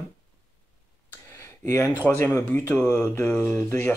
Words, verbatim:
Et un troisième but de, de